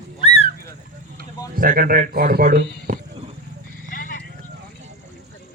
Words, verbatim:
second right Kotapadu